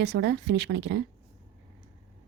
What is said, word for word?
லேயர்ஸோட finish பண்ணிக்கிறேன்.